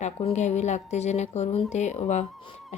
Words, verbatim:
टाकून घ्यावी लागते जेणेकरून ते वा